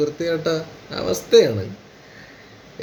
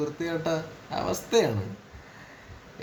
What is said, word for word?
വൃത്തികെട്ട അവസ്ഥയാണ്.